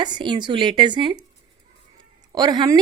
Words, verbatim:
insulators हैं और हमने